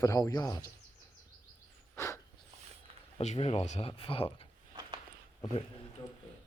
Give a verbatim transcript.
for the whole yard. I just realised that. Fuck. A bit.